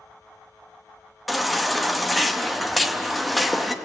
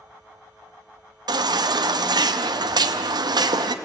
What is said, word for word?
(no speech)